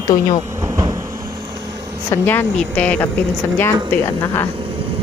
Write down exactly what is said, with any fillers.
ตัวยกสัญญาณบีบแต่ก็เป็นสัญญาณเตือนนะคะ